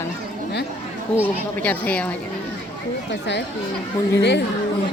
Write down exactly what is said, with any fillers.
นะครูก็ไปจับแถวอย่างนี้ครูไปใส่ครูคนอยู่ได้